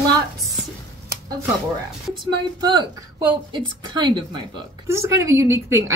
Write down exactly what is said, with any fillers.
Lots of bubble wrap. It's my book. Well, it's kind of my book. This is kind of a unique thing.